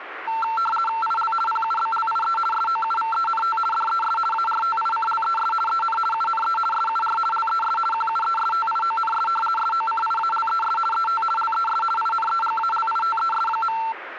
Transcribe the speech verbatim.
(no speech)